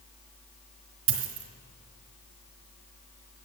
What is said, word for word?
(no speech)